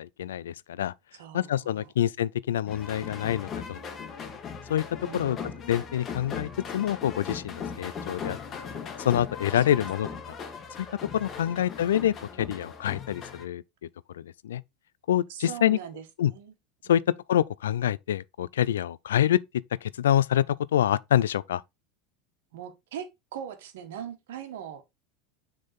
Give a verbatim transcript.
ゃいけないですから、そまずはその金う。銭的な問題がないのかどうかとか、そういったところをまず前提に考えつつも、こうご自身の成長であったり、その後得られるものとか、そういったところを考えた上で、こうキャリアを変えたりするっていうところですね。こう実際にそうなんですうん、ね。そういったところをこう考えて、こうキャリアを変えるっていった決断をされたことはあったんでしょうか？もう結構私ね、何回も